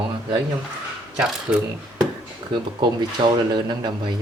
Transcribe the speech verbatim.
đấy nhưng chặt thườngคือbậc cung bị trâu là lớn năng đầm bầy